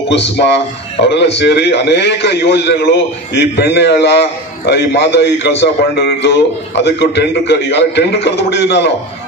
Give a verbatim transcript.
ಕುಸುಮ ಅವರೆಲ್ಲ ಸೇರಿ ಅನೇಕ ಯೋಜನೆಗಳು ಈ ಬೆಣ್ಣೆಹಳ್ಳ ಈ ಮಾದಾಯಿ ಕಳಸಾ ಬಂಡೂರು ಅದಕ್ಕೂ ಟೆಂಡರ್ ಈಗಾಗಲೇ ಟೆಂಡರ್ ಕರೆದು ಬಿಟ್ಟಿದ್ದೀನಿ ನಾನು.